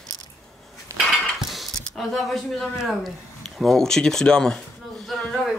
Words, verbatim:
A závaží mi tam nedávej. No určitě přidáme. No to teda nedávej.